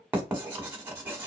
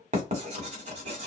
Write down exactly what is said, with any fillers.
(no speech)